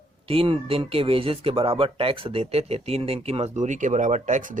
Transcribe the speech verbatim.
तीन दिन के वेजेस के बराबर टैक्स देते थे, तीन दिन की मजदूरी के बराबर टैक्स